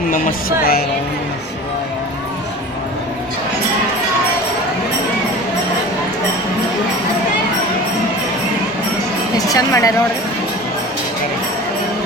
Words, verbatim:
नमः शिवाय नमः शिवाय ಎಷ್ಟು ಚಂದ ಮಾಡ್ಯಾರ ನೋಡ್ರಿ